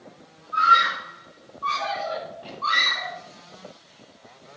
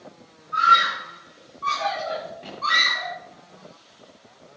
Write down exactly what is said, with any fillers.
(no speech)